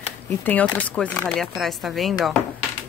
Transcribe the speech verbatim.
E tem outras coisas ali atrás, tá vendo, ó?